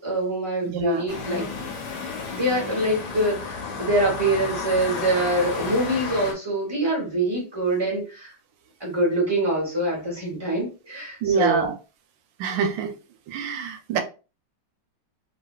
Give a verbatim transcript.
uh, whom I Yeah. meet, like they are like uh, their appearances, their movies also, they are very good and uh, good looking also at the same time. Yeah. So The